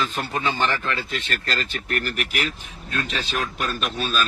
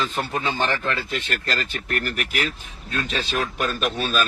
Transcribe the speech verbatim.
संपूर्ण मराठवाड्याच्या शेतकऱ्याची पेरणी देखील जूनच्या शेवटपर्यंत होऊन जाणार.